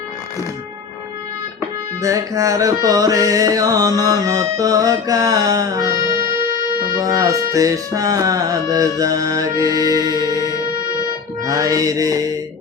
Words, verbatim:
দেখার পরে অনন্তকাল বাঁচতে স্বাদ জাগে, হায় রে